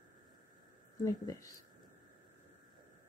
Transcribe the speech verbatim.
like this.